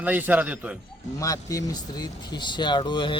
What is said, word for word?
इशारा देतोय. माती मिश्रित ही शाडू आहे.